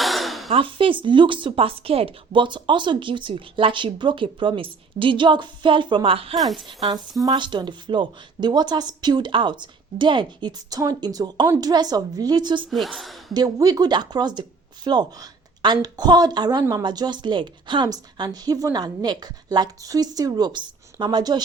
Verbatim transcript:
Her face looked super scared but also guilty, like she broke a promise. The jug fell from her hands and smashed on the floor. The water spilled out. Then it turned into hundreds of little snakes. They wiggled across the floor and curled around Mama Joy's leg, arms, and even her neck like twisty ropes. Mama Joy